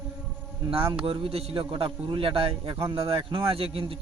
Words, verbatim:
নাম গর্বিত ছিল গোটা পুরুলিয়াটায়। এখন দাদা এখনও আছে, কিন্তু